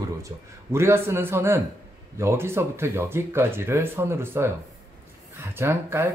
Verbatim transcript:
들어오죠. 우리가 쓰는 선은 여기서부터 여기까지를 선으로 써요. 가장 깔